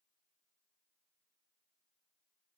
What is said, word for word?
(no speech)